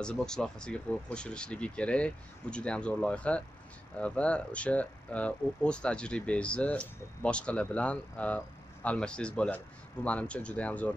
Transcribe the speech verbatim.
The Box loyihasiga qo'shilishligi kerak. Bu juda ham zo'r loyiha va o'sha o'z tajribangizni boshqalar bilan almashsangiz bo'ladi. Bu menimcha juda ham zo'r